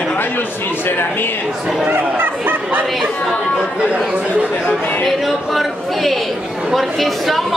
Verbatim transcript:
Caballo sinceramiento. Por eso. ¿Pero por qué? Porque somos